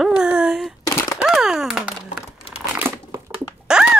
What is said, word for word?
Bye. Ah. Ah.